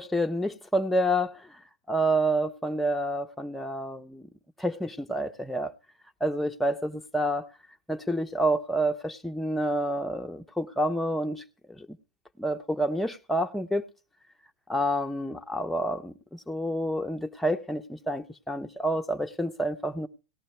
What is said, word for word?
verstehe nichts von der äh, von der von der technischen Seite her. Also, ich weiß, dass es da natürlich auch, äh, verschiedene Programme und äh, Programmiersprachen gibt, ähm, aber so im Detail kenne ich mich da eigentlich gar nicht aus. Aber ich finde es einfach nur